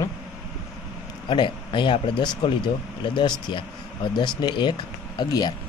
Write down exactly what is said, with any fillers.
અને અહીંયા આપણે દસ કો લીધો એટલે દસ થયા. હવે દસ ને એક અગિયાર,